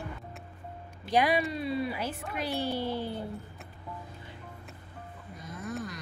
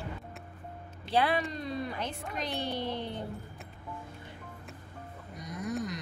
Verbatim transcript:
Yum! Ice cream!